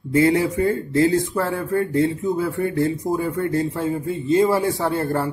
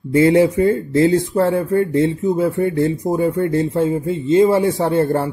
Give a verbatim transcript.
del F A, del square F A, del cube F A, del four F A, del five F A, ये वाले सारे अग्रांत